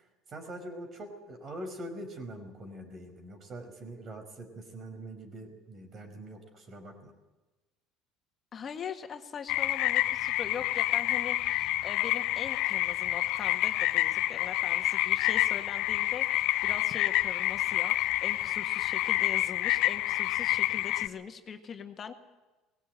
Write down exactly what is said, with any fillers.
Sen sadece o çok ağır söylediğin için ben bu konuya değindim. Yoksa seni rahatsız etmesinden gibi e, derdim yoktu, kusura bakma. Hayır, e, saçmalama, ne kusuru. Yok ya, ben hani e, benim en kırmızı noktamda da bu Yüzüklerin Efendisi bir şey söylendiğinde biraz şey yapıyorum, nasıl ya? En kusursuz şekilde yazılmış, en kusursuz şekilde çizilmiş bir filmden